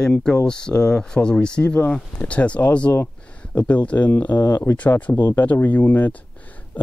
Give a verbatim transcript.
Same goes uh, for the receiver. It has also a built-in uh, rechargeable battery unit.